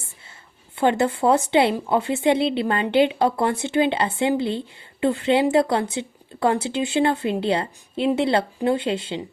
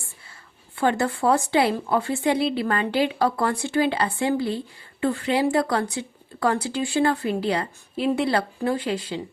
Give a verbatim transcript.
for the first time officially demanded a Constituent Assembly to frame the Constitution of India in the Lucknow session.